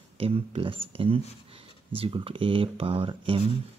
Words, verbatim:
m plus n is equal to a power m